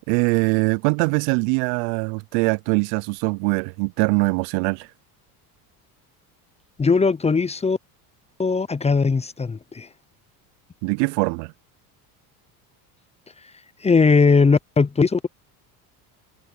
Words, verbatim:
Eh, ¿cuántas veces al día usted actualiza su software interno emocional? Yo lo actualizo a cada instante. ¿De qué forma? Eh, lo actualizo